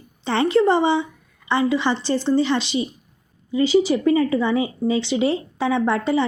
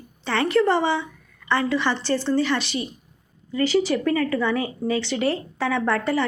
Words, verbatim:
Thank you బావా అంటూ హక్ చేసుకుంది హర్షి. రిషి చెప్పినట్టుగానే నెక్స్ట్ డే తన బట్టలు